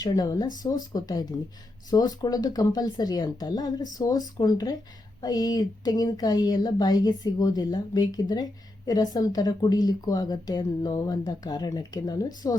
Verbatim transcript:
ಮಿಶ್ರಣವನ್ನು ಸೋಸ್ಕೊತಾ ಇದ್ದೀನಿ. ಸೋಸ್ಕೊಳ್ಳೋದು ಕಂಪಲ್ಸರಿ ಅಂತಲ್ಲ, ಆದರೆ ಸೋಸ್ಕೊಂಡ್ರೆ ಈ ತೆಂಗಿನಕಾಯಿ ಎಲ್ಲ ಬಾಯಿಗೆ ಸಿಗೋದಿಲ್ಲ. ಬೇಕಿದ್ದರೆ ರಸಮ್ ಥರ ಕುಡಿಲಿಕ್ಕೂ ಆಗುತ್ತೆ ಅನ್ನೋ ಒಂದು ಕಾರಣಕ್ಕೆ ನಾನು ಸೋಸ್